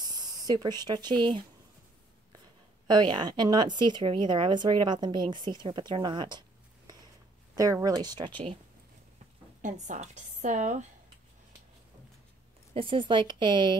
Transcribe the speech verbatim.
super stretchy. Oh yeah, and not see-through either. I was worried about them being see-through, but they're not. They're really stretchy and soft. So this is like a